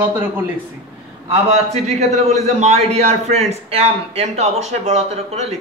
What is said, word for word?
সতেরো করে লিখছি। আবার চিঠির ক্ষেত্রে বলি যে মাই ডিয়ার ফ্রেন্ডস, এম এমটা অবশ্যই বড় হাতের করে